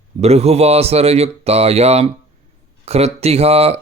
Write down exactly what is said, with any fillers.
பிருகுவாசரயுக்தாயாம் Kiruthika